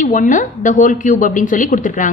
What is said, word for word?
ஒன்று the whole cube அப்படின்னு சொல்லி கொடுத்துருக்காங்க.